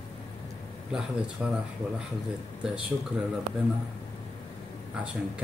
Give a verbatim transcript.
لحظة فرح ولحظة شكر لربنا عشان